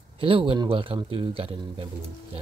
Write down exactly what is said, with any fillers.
Hello and welcome to Garden Bamboo.